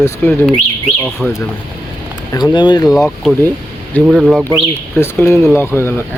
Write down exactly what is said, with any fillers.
Press করলে remote of হয়ে যাবে। এখন যদি আমি লক করি, রিমোটের লক বাটন প্রেস করলে কিন্তু লক হয়ে গেল।